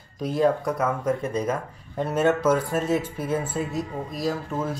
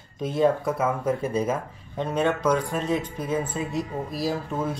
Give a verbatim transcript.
तो ये आपका काम करके देगा। एंड मेरा पर्सनली एक्सपीरियंस है कि ओ ई एम टूल